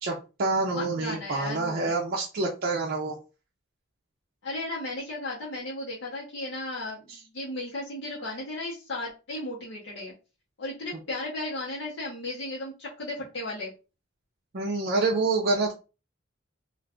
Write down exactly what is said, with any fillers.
चट्टानों मस्त ने गाना है यार पाला वो। है, मस्त लगता है गाना वो। अरे ना मैंने क्या कहा था, मैंने वो देखा था कि है ना, ये मिल्खा सिंह के जो गाने थे ना, ये सारे मोटिवेटेड है। और इतने प्यारे प्यारे गाने हैं ना, ऐसे अमेजिंग, एकदम चक दे फट्टे वाले। हम्म, अरे वो गाना